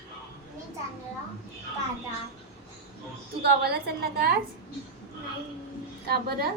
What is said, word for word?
मी चांगला बाजार. तू गावाला चालला का आज? नाही. का बरं?